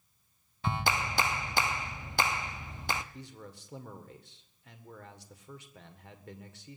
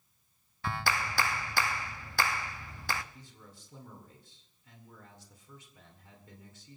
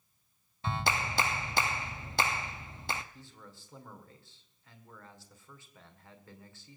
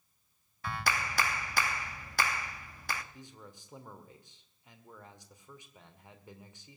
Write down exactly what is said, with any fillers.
These were of slimmer race, and whereas the first band had been exceedingly